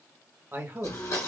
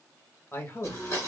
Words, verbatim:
I hope